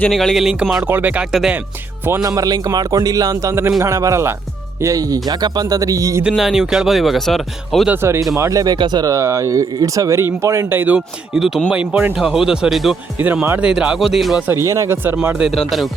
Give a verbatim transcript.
ಯೋಜನೆಗಳಿಗೆ link ಮಾಡ್ಕೊಳ್ಬೇಕಾಗ್ತದೆ. Phone number link ಮಾಡ್ಕೊಂಡಿಲ್ಲ ಅಂತಂದ್ರೆ ನಿಮ್ಗೆ ಹಣ ಬರಲ್ಲ. ಯಾಕಪ್ಪ ಅಂತಂದರೆ ಇದನ್ನು ನೀವು ಕೇಳ್ಬೋದು ಇವಾಗ, ಸರ್ ಹೌದಾ ಸರ್ ಇದು ಮಾಡಲೇಬೇಕಾ sir, it's a very important, ಇದು ಇದು ತುಂಬ ಇಂಪಾರ್ಟೆಂಟ್, ಹೌದಾ ಸರ್ ಇದು ಇದನ್ನು ಮಾಡದೇ ಇದ್ರೆ ಆಗೋದೇ ಇಲ್ವಾ ಸರ್, ಏನಾಗುತ್ತೆ ಸರ್ ಮಾಡದೇ ಇದ್ರೆ ಅಂತ ನೀವು